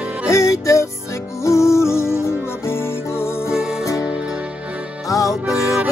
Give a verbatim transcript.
Em teu seguro abrigo, ao teu